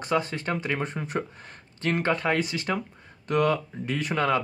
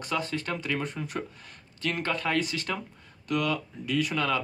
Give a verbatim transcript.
Buxa system त्रेमस तीन cut high system तो D अनाद